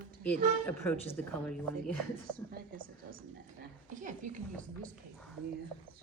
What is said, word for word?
it approaches the color you want to use. I guess it doesn't matter. Yeah, if you can use newspaper. Yeah.